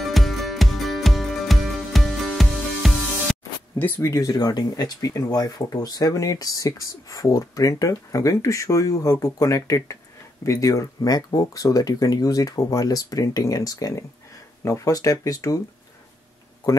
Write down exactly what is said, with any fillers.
This video is regarding H P Envoy Photo seven eight six four printer. I'm going to show you how to connect it with your MacBook so that you can use it for wireless printing and scanning. Now first step is to connect